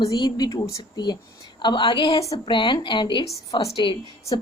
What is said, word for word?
मज़ीद भी टूट सकती है। अब आगे है स्प्रैन एंड इट्स फर्स्ट एड।